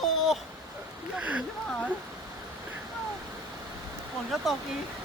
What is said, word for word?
โอ้ยยังไม่หายฝนก็ตกอีก